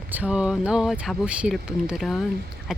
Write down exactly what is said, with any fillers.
전어 잡으실 분들은